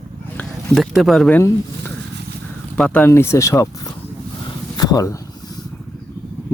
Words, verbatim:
দেখতে পারবেন পাতার নিচে সব ফল।